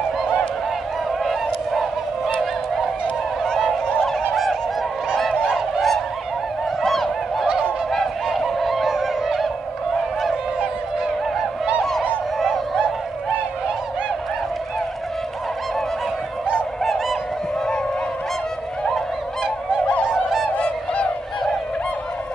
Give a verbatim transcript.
(no speech)